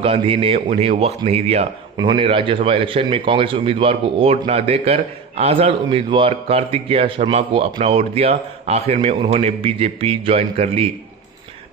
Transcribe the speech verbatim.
गांधी ने उन्हें वक्त नहीं दिया। उन्होंने राज्यसभा इलेक्शन में कांग्रेस उम्मीदवार को वोट न देकर आजाद उम्मीदवार कार्तिकेय शर्मा को अपना वोट दिया। आखिर में उन्होंने बीजेपी ज्वाइन कर ली।